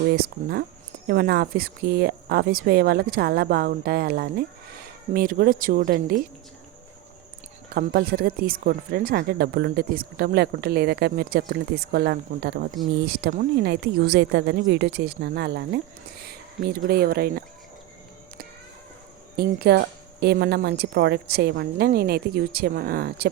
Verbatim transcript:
వేసుకున్నా. ఏమన్నా ఆఫీస్కి ఆఫీస్ పోయే వాళ్ళకి చాలా బాగుంటాయి. అలానే మీరు కూడా చూడండి, కంపల్సరీగా తీసుకోండి ఫ్రెండ్స్. అంటే డబ్బులు ఉంటే తీసుకుంటాం, లేకుంటే లేదాక మీరు చెప్తున్న తీసుకోవాలనుకుంటారు, అది మీ ఇష్టము. నేనైతే యూజ్ అవుతుందని వీడియో చేసినాను. అలానే మీరు కూడా ఎవరైనా ఇంకా ఏమన్నా మంచి ప్రోడక్ట్స్ చేయమంటే నేనైతే యూజ్ చేయమ చెప్